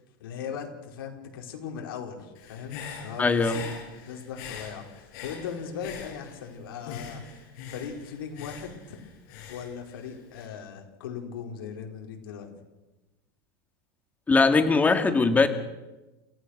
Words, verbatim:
اللي هي بقى ت- فاهم تكسبه من الاول، فاهم اه ايوه. الناس الناس داخله ضايعه. طب انت بالنسبه لك اي احسن، يبقى فريق فيه نجم واحد ولا فريق آه كله نجوم زي ريال مدريد دلوقتي؟ لا، نجم واحد والباقي